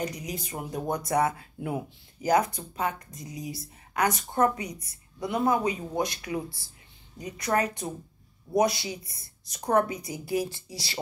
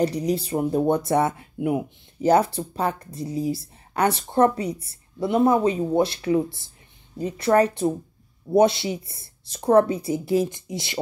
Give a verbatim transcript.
the leaves from the water. No, you have to pack the leaves and scrub it. The normal way you wash clothes, you try to wash it, scrub it against each